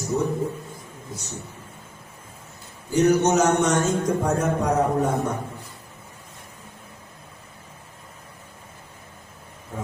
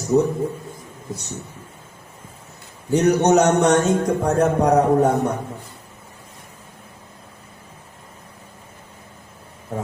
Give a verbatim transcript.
muslim. Lil ulama'i kepada para ulama.